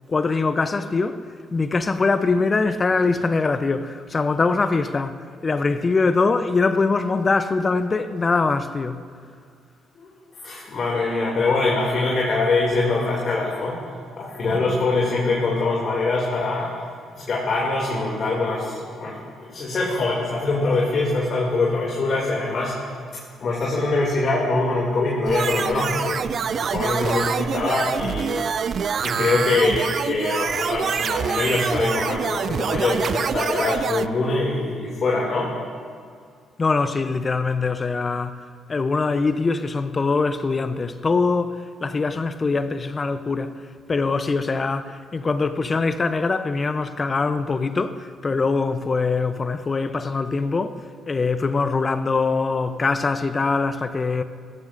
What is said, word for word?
cuatro o cinco casas, tío. Mi casa fue la primera en estar en la lista negra, tío. O sea, montamos una fiesta, el principio de todo, y ya no pudimos montar absolutamente nada más, tío. Madre mía, pero bueno, imagino que acabaréis en otras caras, ¿no? Al final los jóvenes siempre encontramos maneras para escaparnos y montar unas... ser jóvenes, hacer un pro de fiesta, estar un poco de travesuras y además, como estás en la universidad, como con el COVID, no había todo, y creo que... que y fuera, ¿no? No, no, sí, literalmente, o sea, el bueno de allí, tío, es que son todos estudiantes, todo, la ciudad son estudiantes, es una locura, pero sí, o sea, en cuanto nos pusieron la lista negra, primero nos cagaron un poquito, pero luego fue, conforme fue pasando el tiempo, eh, fuimos rulando casas y tal hasta que